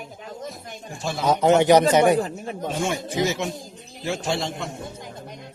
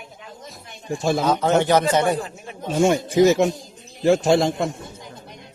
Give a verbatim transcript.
เดี๋ยวถอยหลังเอาเอายอนใส่เลยหน่อยถือไว้ก่อนเดี๋ยวถอยหลังก่อน